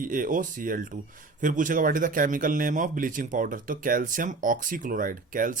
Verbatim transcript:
ए ओ C L two. फिर पूछेगा what is the chemical name of bleaching powder, तो calcium oxychloride, calcium